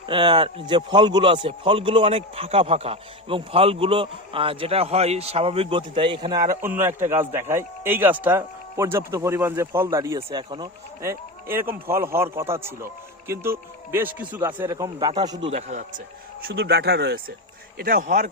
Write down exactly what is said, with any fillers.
যে ফলগুলো আছে ফলগুলো অনেক ফাঁকা ফাঁকা এবং ফলগুলো যেটা হয় স্বাভাবিক গতিতে। এখানে আর অন্য একটা গাছ দেখায়, এই গাছটা পর্যাপ্ত পরিমাণ যে ফল দাঁড়িয়েছে এখনো, এরকম ফল হওয়ার কথা ছিল, কিন্তু বেশ কিছু গাছে এরকম ডাঁটা শুধু দেখা যাচ্ছে, শুধু ডাঁটা রয়েছে। এটা হওয়ার